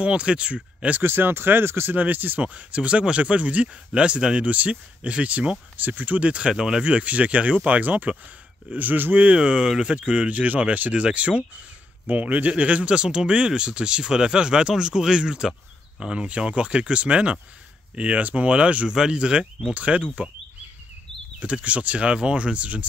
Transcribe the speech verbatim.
rentrer dessus. Est-ce que c'est un trade? Est-ce que c'est de l'investissement? C'est pour ça que moi à chaque fois je vous dis, là ces derniers dossiers, effectivement, c'est plutôt des trades. Là on l'a vu avec Fijacario par exemple, je jouais euh, le fait que le dirigeant avait acheté des actions. Bon, le, les résultats sont tombés, c'était le chiffre d'affaires, je vais attendre jusqu'au résultat. Hein, donc il y a encore quelques semaines, et à ce moment-là, je validerai mon trade ou pas. Peut-être que je sortirai avant, je ne, je ne sais